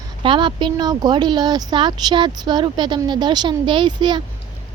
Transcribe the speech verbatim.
રામાપીરનો ઘોડીલો સાક્ષાત સ્વરૂપે તમને દર્શન દે છે